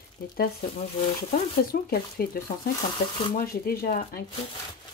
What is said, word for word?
Les tasses, moi je n'ai pas l'impression qu'elle fait deux cent cinquante parce que moi j'ai déjà un kit